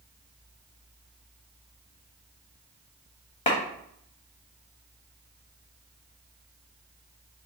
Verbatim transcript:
(no speech)